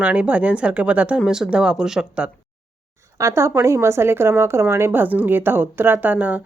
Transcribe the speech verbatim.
आणि भाज्यांसारख्या पदार्थांमध्ये सुद्धा वापरू शकतात. आता आपण हे मसाले क्रमाक्रमाने भाजून घेत आहोत. तर आता ना